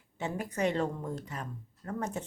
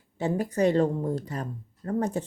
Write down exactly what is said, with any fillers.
แต่ไม่เคยลงมือทำแล้วมันจะ